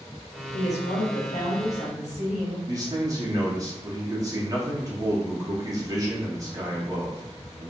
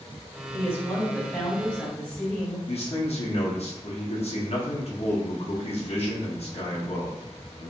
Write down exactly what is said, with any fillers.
He is one of the founders of the city of These things he noticed, but he could see nothing to hold Mukoki's vision in the sky above.